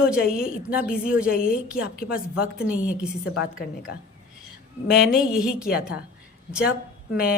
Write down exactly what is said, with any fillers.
हो जाइए, इतना बिजी हो जाइए कि आपके पास वक्त नहीं है किसी से बात करने का। मैंने यही किया था जब मैं